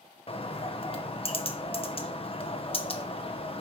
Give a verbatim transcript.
(no speech)